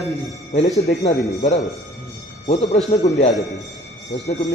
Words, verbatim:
पहले से देखना भी नहीं, बराबर। वो तो प्रश्न कुंडली आ जाती, प्रश्न कुंडली